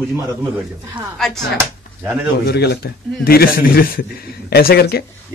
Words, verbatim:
मुझे मारा तो मैं बैठ जाऊँ। हाँ, अच्छा जाने दो, लगता है धीरे से धीरे से ऐसे करके